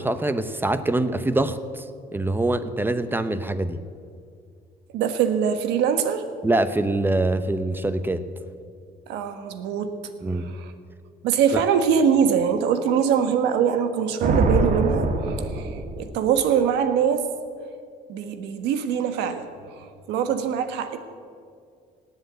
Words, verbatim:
مش هقطعك، بس ساعات كمان بيبقى في ضغط اللي هو انت لازم تعمل الحاجه دي. ده في الفريلانسر؟ لا، في ال- في الشركات. اه مظبوط. مم. بس هي فعلا فيها ميزه، يعني انت قلت ميزه مهمه قوي انا ما كنتش واخده بالي منها. التواصل مع الناس بي- بيضيف لينا فعلا. النقطه دي معاك حق